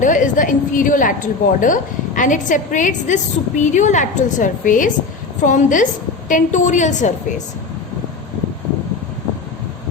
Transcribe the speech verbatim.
is the inferior lateral border, and it separates this superior lateral surface from this tentorial surface.